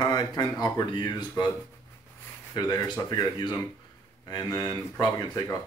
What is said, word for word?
Uh, kind of awkward to use, but they're there, so I figured I'd use them. And then probably going to take off